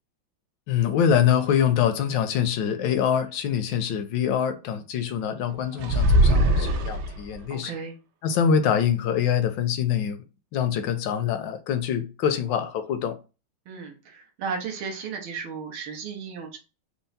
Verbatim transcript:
嗯，未来呢会用到增强现实 A R、虚拟现实 V R 等技术呢，让观众像走上历史一样体验历史。？OK，那三维打印和 A I 的分析呢，也让整个展览啊更具个性化和互动。嗯，那这些新的技术实际应用